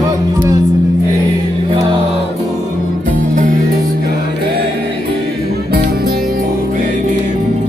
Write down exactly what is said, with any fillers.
(no speech)